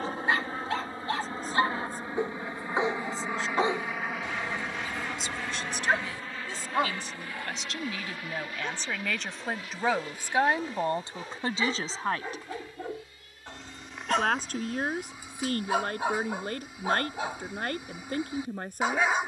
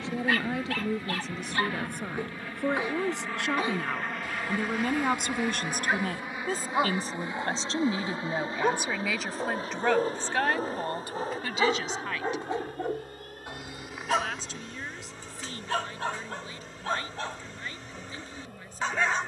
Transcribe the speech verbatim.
She had an eye to movements in the street outside, for it was shopping hour, and there were many observations to be made. This insolent question needed no answer, and Major Flint drove Sky and the Ball to a prodigious height. The last two years, seeing the light burning late, night after night, and thinking to myself,